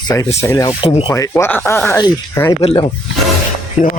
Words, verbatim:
ใส่ไปใส่แล้วคุ้มข่อยว้ายหายเบิดแล้วพี่น้อง